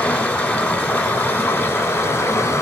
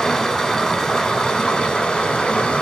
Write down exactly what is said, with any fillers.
(no speech)